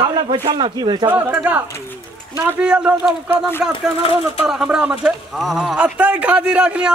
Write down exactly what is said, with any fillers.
चल ना चल ना की भेल चल काका ना बियल हो तो कदम गाछ के ना रो तारा हमरा में छै हां हां अतै खादी रखनी